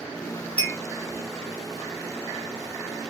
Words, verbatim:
(no speech)